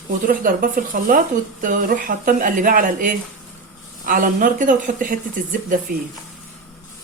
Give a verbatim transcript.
وتروح ضرباه في الخلاط وتروح حاطاه مقلباه على الايه على النار كده، وتحطي حته الزبده فيه.